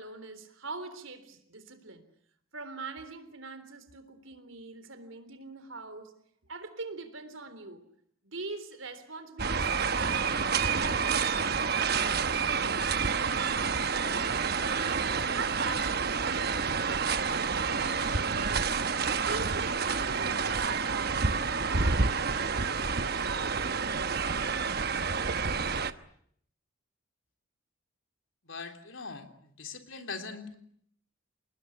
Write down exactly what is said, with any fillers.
alone is how it shapes discipline. From managing finances to cooking meals and maintaining the house, everything depends on you. These responsibilities But you know, discipline doesn't